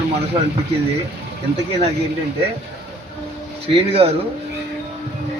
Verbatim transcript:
మనసు అనిపించింది. ఇంతకీ నాకు ఏంటంటే శ్రీను గారు